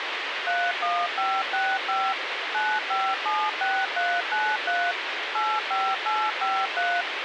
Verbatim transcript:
(no speech)